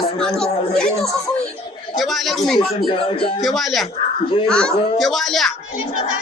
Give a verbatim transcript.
केव्हा आल्या तुम्ही केव्हा आल्या केव्हा आल्या